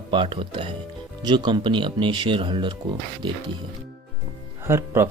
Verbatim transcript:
Part होता है जो कंपनी अपने शेयर होल्डर को देती है। हर